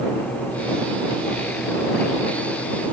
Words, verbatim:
(no speech)